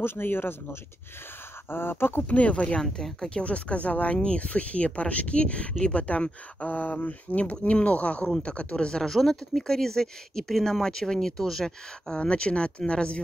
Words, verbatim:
можно ее размножить. Покупные варианты, как я уже сказала, они сухие порошки, либо там э, немного грунта, который заражен от микоризы, и при намачивании тоже э, начинает она развиваться.